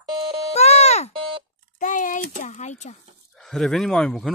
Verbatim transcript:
Pa! Da, e aici, aici. Revenim, oameni buni.